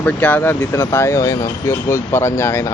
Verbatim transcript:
Barkada, dito na tayo, ayun, oh, Pure Gold Paranaque na